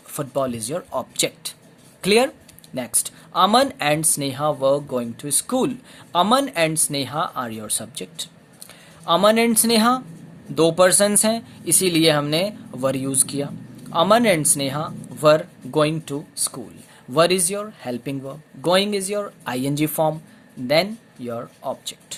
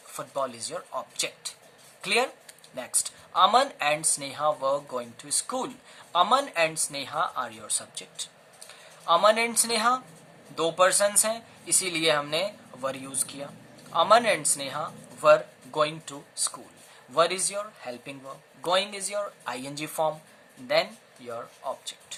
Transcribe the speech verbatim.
Football is your object. Clear? Next, Aman and Sneha were going to school. Aman and Sneha are your subject. Aman and Sneha दो persons हैं, इसीलिए हमने were use किया. Aman and Sneha were going to school. Were is your helping verb. Going is your ing form. Then your object.